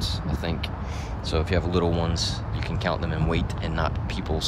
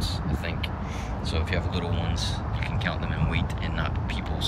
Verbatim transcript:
I think. So if you have little ones, you can count them in weight and not people.